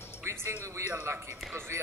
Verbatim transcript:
We think we are lucky because we are